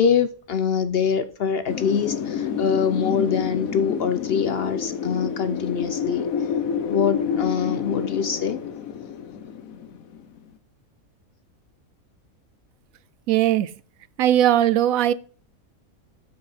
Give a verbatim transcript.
stay uh, there for at least uh, more than two or three hours uh, continuously. What uh, what do you say? Yes, I although I